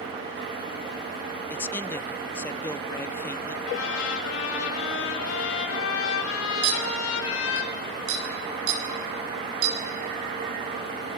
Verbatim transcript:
"It's ended," said Bill Bragg faintly.